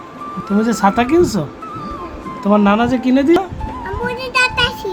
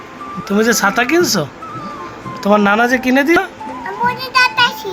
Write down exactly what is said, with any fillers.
তুমি যে ছাতা কিনছো তোমার নানা যে কিনে দিল